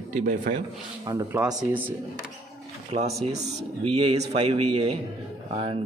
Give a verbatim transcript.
t by five, and class is class is V A is five V A, and